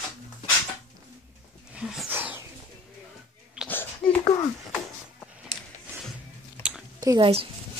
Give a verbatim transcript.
I need it gone. Okay, guys.